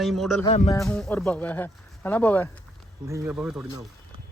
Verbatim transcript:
नई मॉडल है, मैं हूँ और भव्य है, है ना भव्य? नहीं है भव्य थोड़ी ना हो।